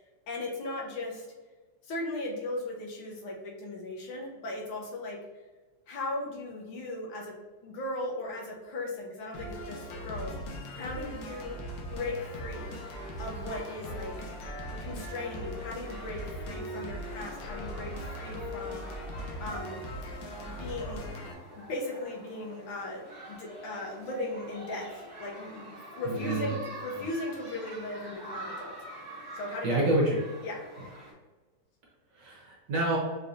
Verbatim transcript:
And it's not just, certainly it deals with issues like victimization, but it's also like, how do you as a girl or as a person, because I don't think it's just for girls, how do you break free of what is like constraining you? How do you break free from your past? How do you break free from um, being, basically being, uh, d- uh, living in death, like refusing, refusing to really live and become an adult? So how do yeah, you, I get what you're. Yeah. Now,